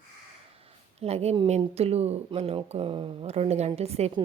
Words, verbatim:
అలాగే మెంతులు మనం ఒక రెండు గంటల సేపు